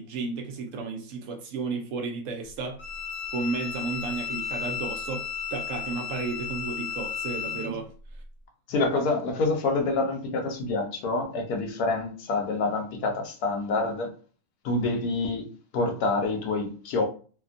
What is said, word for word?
gente che si trova in situazioni fuori di testa, con mezza montagna che gli cade addosso, attaccati a una parete con due piccozze, davvero... Sì, la cosa, la cosa forte dell'arrampicata su ghiaccio è che a differenza dell'arrampicata standard, tu devi portare i tuoi chioppi